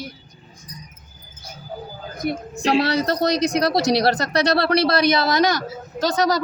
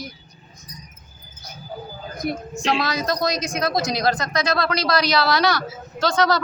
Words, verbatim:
समाज तो कोई किसी का कुछ नहीं कर सकता। जब अपनी बारी आवा ना तो सब